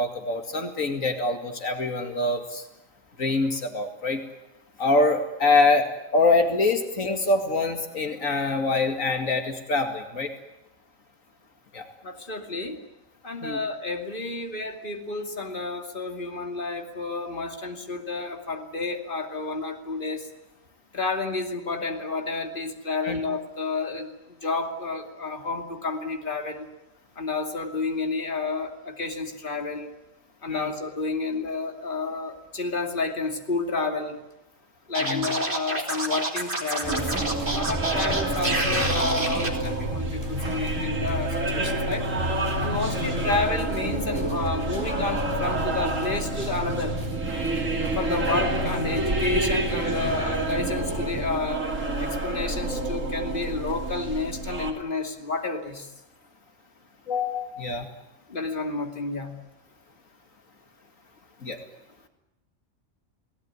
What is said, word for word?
talk about something that almost everyone loves, dreams about, right? Or, uh, or at least thinks of once in a while, and that is traveling, right? Yeah. Absolutely. And uh, everywhere people's and uh, so human life uh, must and should uh, for day or uh, one or two days. Traveling is important. Whatever it is, travel of the uh, job, uh, uh, home to company travel, and also doing any uh, occasions travel, and also doing in the uh, children's like in school travel, like in uh, some working travels. And travels also uh, most of human people are in in the situations like and mostly travel means and uh, moving on from to the place to the another for the work and education and uh, license to the uh, explanations to can be local, national, international, whatever it is. Yeah. That is one more thing. Yeah. Yeah.